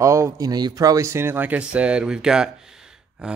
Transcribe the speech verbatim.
all, you know, you've probably seen it. Like I said, we've got uh,